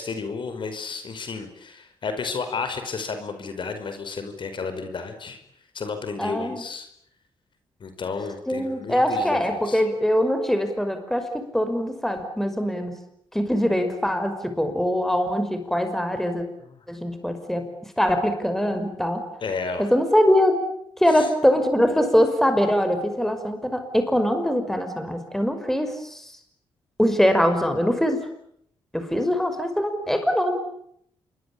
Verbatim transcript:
exterior, mas enfim. Aí a pessoa acha que você sabe uma habilidade, mas você não tem aquela habilidade. Você não aprendeu É, isso. Então, tem sim. Eu muita acho que é, é porque diferença. eu não tive esse problema, porque eu acho que todo mundo sabe, mais ou menos, o que que direito faz, tipo, ou aonde, quais áreas a gente pode ser, estar aplicando e tal. É, Mas eu não sabia que era tão difícil as pessoas saberem, olha, eu fiz relações interna- econômicas internacionais. Eu não fiz o geralzão, eu não fiz, eu fiz o relações interna- econômicas.